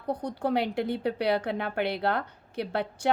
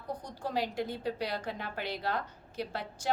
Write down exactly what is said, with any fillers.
आपको खुद को मेंटली प्रिपेयर करना पड़ेगा कि बच्चा